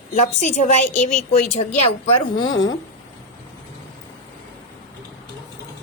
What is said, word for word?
લપસી જવાય એવી કોઈ જગ્યા ઉપર હું